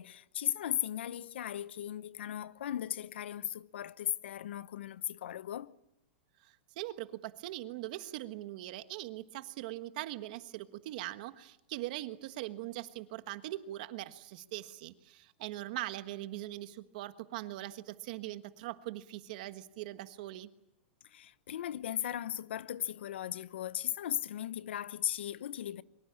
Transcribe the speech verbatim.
Ci sono segnali chiari che indicano quando cercare un supporto esterno come uno psicologo? Se le preoccupazioni non dovessero diminuire e iniziassero a limitare il benessere quotidiano, chiedere aiuto sarebbe un gesto importante di cura verso se stessi. È normale avere bisogno di supporto quando la situazione diventa troppo difficile da gestire da soli. Prima di pensare a un supporto psicologico, ci sono strumenti pratici utili per